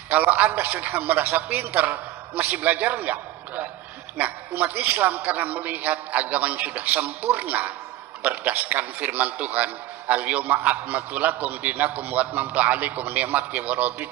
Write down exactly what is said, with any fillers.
Kalau Anda sudah merasa pinter, masih belajar enggak? Enggak. Nah, umat Islam karena melihat agamanya sudah sempurna berdasarkan firman Tuhan, al-yawma akmaltu lakum dinakum wa atmamtu alaikum ni'mati wa raditu